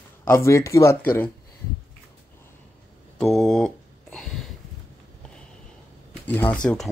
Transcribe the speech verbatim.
अब वेट की बात करें तो यहाँ से उठाऊँ